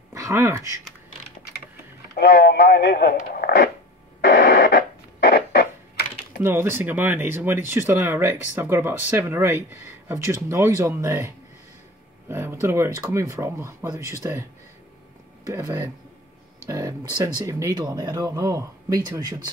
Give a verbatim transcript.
harsh. No, mine isn't. No, this thing of mine is, and when it's just on R X, I've got about seven or eight of just noise on there. Uh, I don't know where it's coming from, whether it's just a bit of a um, sensitive needle on it, I don't know. Meter, I should say.